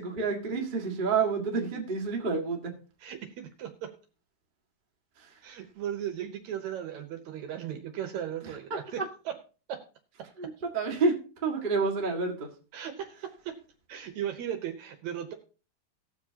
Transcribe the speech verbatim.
Cogía triste, se llevaba un montón de gente y es un hijo de puta. Por Dios, yo, yo quiero ser Alberto de Grande. Yo quiero ser Alberto de Grande. Yo también. Todos queremos ser Albertos. Imagínate, derrotar